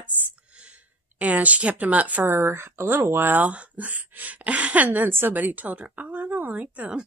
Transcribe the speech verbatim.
and she kept them up for a little while. And then somebody told her, oh, I don't like them.